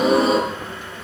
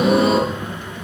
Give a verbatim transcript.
(no speech)